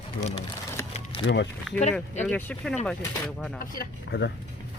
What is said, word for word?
이거는 이거 맛있겠어. 그래, 여기 씹히는 맛이 있어. 이거 하나. 갑시다. 가자.